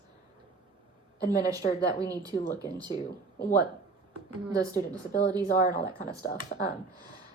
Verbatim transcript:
administered that we need to look into what mm-hmm. the student disabilities are and all that kind of stuff. Um,